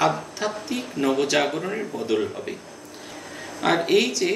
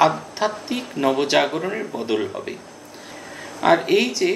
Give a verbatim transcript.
আধ্যাত্মিক নবজাগরণের বদল হবে। আর এই যে